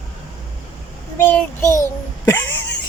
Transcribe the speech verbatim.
Building.